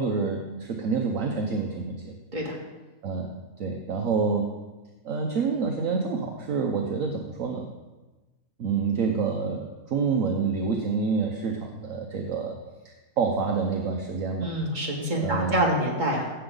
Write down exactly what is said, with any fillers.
是是肯定是完全进入青春期了。对的。嗯，对，然后，呃，其实那段时间正好是我觉得怎么说呢？嗯，这个中文流行音乐市场的这个爆发的那段时间吧。嗯，神仙打架的年代啊。